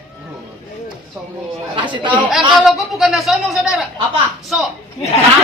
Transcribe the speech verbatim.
Kasih tahu. Eh, kalau gue bukan nasional saudara. Apa? So.